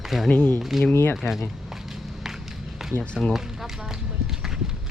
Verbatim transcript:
แถวนี้เงียบๆแถวนี้เงียบสงบ